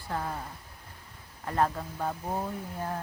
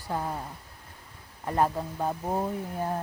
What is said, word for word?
sa alagang baboy. Yan.